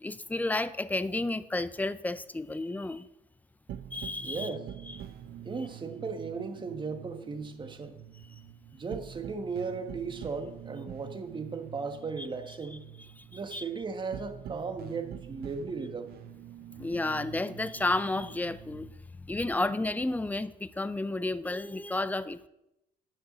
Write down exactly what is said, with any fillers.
It feel like attending a cultural festival, you know. Yes, even simple evenings in Jaipur feel special. Just sitting near a tea stall and watching people pass by relaxing, the city has a calm yet lively rhythm. Yeah, that's the charm of Jaipur. Even ordinary moments become memorable because of it.